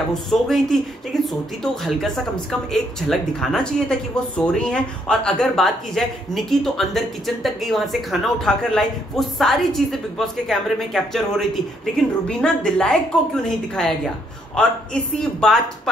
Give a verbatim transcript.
वो सो गई थी, लेकिन सोती तो हल्का सा कम से कम एक झलक दिखाना चाहिए था कि वो सो रही हैं। और अगर बात की जाए निकी तो अंदर किचन तक गई, वहां से खाना उठाकर लाई, वो सारी चीजें बिग बॉस के कैमरे में कैप्चर हो रही थी, लेकिन रुबीना दिलायक को क्यों नहीं दिखाया गया। और इसी बात पर